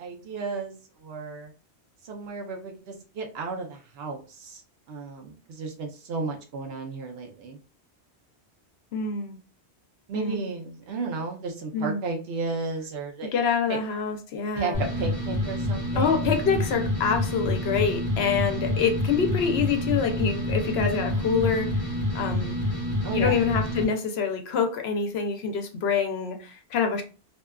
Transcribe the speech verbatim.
ideas or somewhere where we can just get out of the house. Um, because there's been so much going on here lately. Mm. Maybe, I don't know, there's some park mm. ideas or... Like get out of pic- the house, yeah. Pack a picnic or something. Oh, picnics are absolutely great. And it can be pretty easy too. Like you, if you guys got a cooler, um, oh, you yeah. don't even have to necessarily cook or anything. You can just bring kind of a